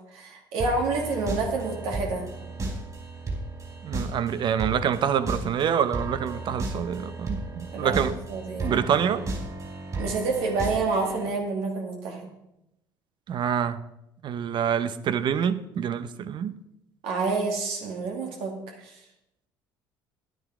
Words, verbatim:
ايه عملة المملكة المتحدة؟ م- أمري... آه، المملكة المتحدة البريطانية ولا المملكة المتحدة السعودية؟ المملكة الم- السعودية. بريطانيا. مش هتفرق بقى، هي معروفة ان هي المملكة المتحدة. اه ال- الاسترليني، الجنيه الاسترليني. عايش من غير ما تفكر.